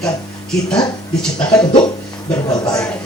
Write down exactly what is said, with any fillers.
Kita diciptakan untuk berbuat baik.